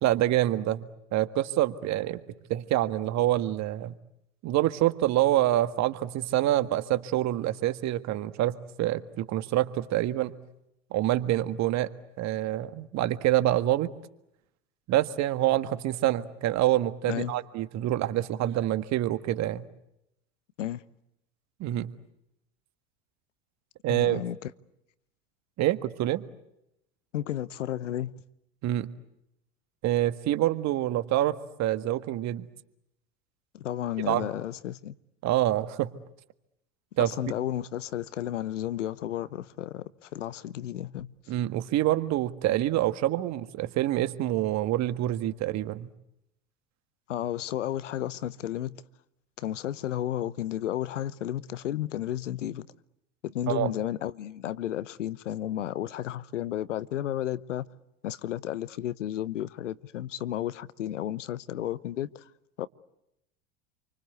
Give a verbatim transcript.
لا ده جامد ده. آه، قصة ب- يعني بتحكي عن اللي هو ال- ضابط شرطة اللي هو في عنده خمسين سنة بقى ساب شغله الأساسي اللي كان مش عارف في, في الكونستراكتور تقريبا، عمال بن- بناء. آه بعد كده بقى ضابط. بس يعني هو عنده خمسين سنة، كان أول مبتدئ ايوه. قعد تدور الأحداث لحد ما كبر وكده يعني. ايوه. مهم. آه. آه، ممكن. إيه كنت بتقول إيه؟ ممكن اتفرج عليه. مم. آه في برضو لو تعرف ذا ووكينج ديد. طبعا أكيد ده, عارفه. ده اساسي. آه طب اصلا ده في. اول مسلسل يتكلم عن الزومبي يعتبر في, في العصر الجديد يعني فاهم؟ مم. وفي برضو تقليده أو شبهه مس- فيلم اسمه وورلد وور زي تقريبا. اه بس هو اول حاجه اصلا اتكلمت كمسلسل هو ووكينج ديد، واول حاجه اتكلمت كفيلم كان ريزيدنت ايفل. الاتنين دول من اه. زمان قوي يعني من قبل الألفين فاهم، هما أول حاجة حرفيا. بعد بعد كده بقى بدأت بقى الناس كلها تقلد فكرة الزومبي والحاجات دي فاهم، بس هما أول حاجتين، أول مسلسل هو ووكينج ديد،